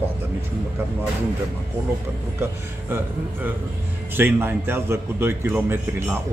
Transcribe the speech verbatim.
toată, nici măcar nu ajungem acolo, pentru că uh, uh, se înaintează cu doi kilometri la